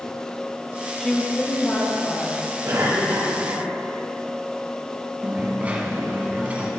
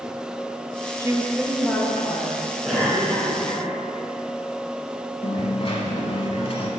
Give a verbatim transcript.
Houston Wildfire.